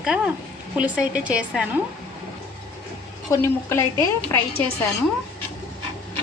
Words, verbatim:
ఇంకా పులుసు అయితే చేశాను, కొన్ని ముక్కలు అయితే ఫ్రై చేశాను.